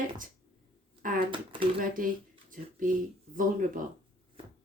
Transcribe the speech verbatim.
it and be ready to be vulnerable.